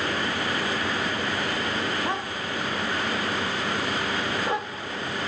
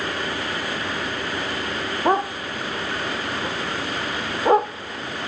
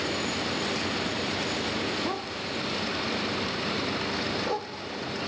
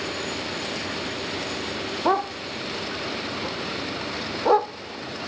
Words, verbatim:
(no speech)